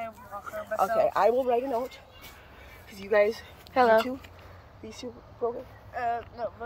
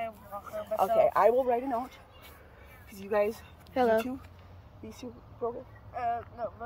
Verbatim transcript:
Okay, I will write a note. Because you guys... Hello. You two, these two broken? Uh, no.